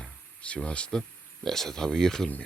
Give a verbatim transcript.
Sivas'ta. Neyse tabii yıkılmıyor.